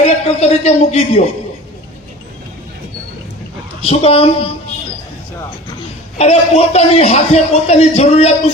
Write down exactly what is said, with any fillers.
તરીકે મૂકી દો. શું કામ? અરે પોતાની હાથે પોતાની જરૂરિયાત